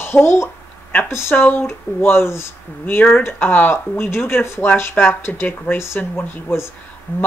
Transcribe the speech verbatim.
whole episode was weird. Uh, we do get a flashback to Dick Grayson when he was